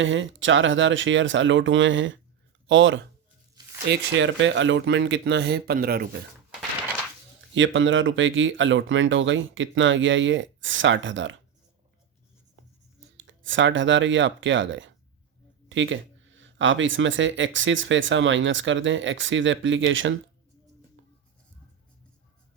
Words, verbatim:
हैं, चार हज़ार शेयर्स अलॉट हुए हैं और एक शेयर पे अलॉटमेंट कितना है, पंद्रह रुपये। ये पंद्रह रुपये की अलॉटमेंट हो गई, कितना आ गया ये, साठ हज़ार साठ हज़ार ये आपके आ गए। ठीक है, आप इसमें से एक्सिस पैसा माइनस कर दें, एक्सिस एप्लीकेशन